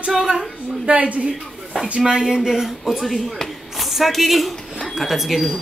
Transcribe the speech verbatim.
超が大事いちまんえんでお釣り先に片付ける